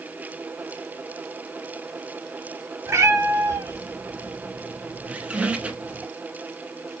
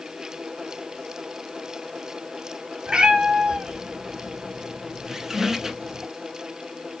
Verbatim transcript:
(no speech)